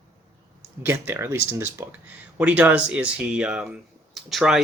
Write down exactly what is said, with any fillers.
get there, at least in this book. What he does is he um, tries